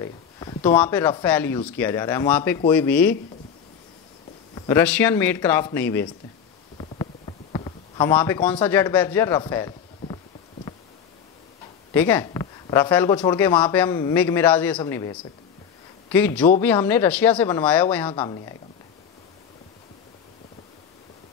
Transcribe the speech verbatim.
तो वहाँ पे रफेल यूज़ किया जा रहा है, वहाँ पे कोई भी रशियन मेड क्राफ्ट नहीं बेचते हम। वहाँ पे कौन सा जेट बेच रहे? रफेल। ठीक है, रफेल को छोड़ के वहाँ पे हम मिग मिराज ये सब नहीं भेज सकते, क्योंकि जो भी हमने रशिया से बनवाया वो यहाँ काम नहीं आएगा।